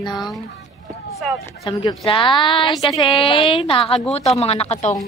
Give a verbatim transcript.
ng samgyupsal kasi nakakagutom mga nakatong.